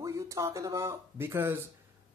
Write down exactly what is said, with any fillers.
What are you talking about? Because